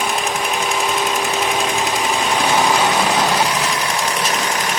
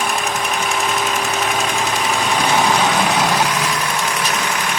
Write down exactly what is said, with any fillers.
(no speech)